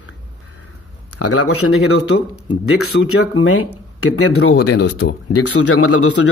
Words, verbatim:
अगला क्वेश्चन देखिए दोस्तों, दिक्सूचक में कितने ध्रुव होते हैं दोस्तों। दिक्सूचक मतलब दोस्तों जो